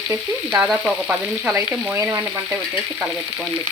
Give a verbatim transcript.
పెట్టేసి దాదాపు ఒక పది నిమిషాలు అయితే మోయని వంట పెట్టేసి కలబెట్టుకోండి.